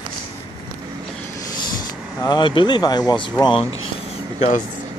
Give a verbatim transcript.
I believe I was wrong, because